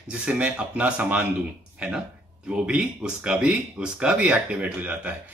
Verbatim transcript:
जिसे मैं अपना सामान दूं, है ना, वो भी उसका भी उसका भी एक्टिवेट हो जाता है।